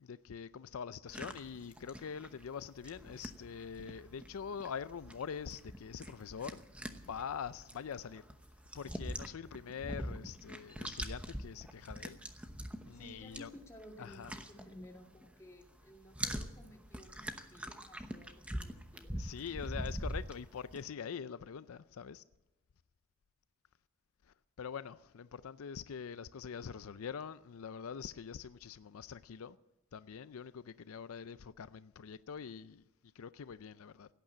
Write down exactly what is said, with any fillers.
de que cómo estaba la situación y creo que él lo entendió bastante bien. Este, de hecho, hay rumores de que ese profesor va, vaya a salir, porque no soy el primer este, estudiante que se queja de él. Ni yo. Ajá. Sí, o sea, es correcto. ¿Y por qué sigue ahí? Es la pregunta, ¿sabes? Pero bueno, lo importante es que las cosas ya se resolvieron. La verdad es que ya estoy muchísimo más tranquilo también. Yo lo único que quería ahora era enfocarme en mi proyecto y, y creo que voy bien, la verdad.